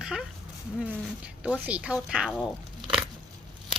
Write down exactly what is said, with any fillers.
ค่ะตัวสีเทาๆ